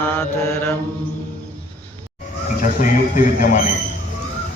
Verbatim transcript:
मातरम. संयुक्त विद्यमाने